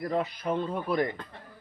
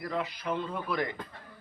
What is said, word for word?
রস সংগ্রহ করে